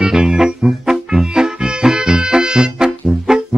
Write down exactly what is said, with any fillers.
(no speech)